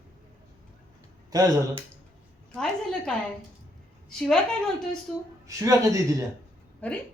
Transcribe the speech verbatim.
काय झालं? काय झालं काय? शिवाय काय घालतोयस तू? शिव्या कधी दिल्या? अरे